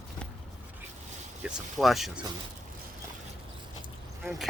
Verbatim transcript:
Get some plush and some... Okay.